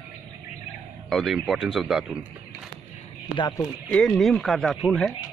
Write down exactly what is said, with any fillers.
और the importance of दातुन। दातुन, ये नीम का दातुन है।